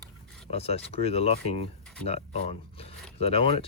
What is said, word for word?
once I screw the locking nut on, because I don't want it